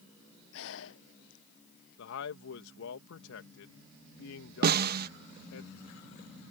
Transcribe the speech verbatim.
The hive was well protected, being dug and